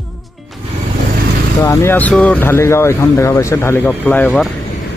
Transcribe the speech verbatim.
তো আমি আছো ঢালিগাঁও, এখন দেখা পাইছে ঢালিগাঁও ফ্লাইঅভাৰ।